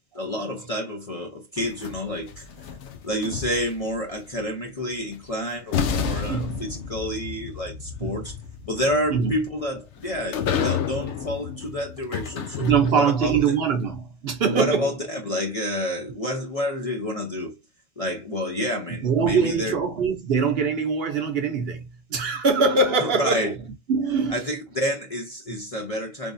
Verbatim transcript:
a lot of type of uh, of kids, you know, like like you say, more academically inclined or more uh, physically like sports. But there are Mhm. people that yeah that don't fall into that direction. So Don't what fall into about either them? one of What them. about them? Like, uh, what what are they gonna do? Like, well, yeah, I They mean, don't get maybe any they're trophies. They don't get any awards. They don't get anything. right. I think then it's it's a better time